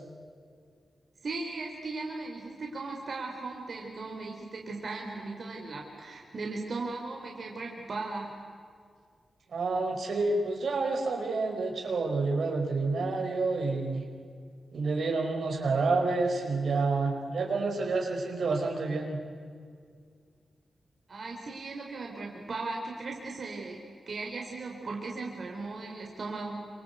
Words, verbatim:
Sí, es que ya no me dijiste cómo estaba Hunter, cómo me dijiste que estaba enfermito de la, del estómago, me quedé preocupada. Ah, sí, pues ya, ya está bien. De hecho, lo llevé al veterinario y, y le dieron unos jarabes y ya, ya con eso ya se siente bastante bien. Ay, sí, es lo que me preocupaba. ¿Qué crees que se, que haya sido? ¿Por qué se enfermó del estómago?